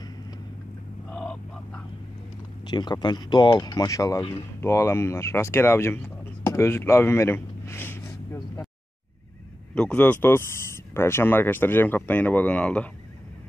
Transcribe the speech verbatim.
Cem Kaptan doğal maşallah abicim. Doğal bunlar. Rastgele abicim. Gözlüklü abim benim. dokuz Ağustos Perşembe arkadaşlar. Cem Kaptan yine balığını aldı.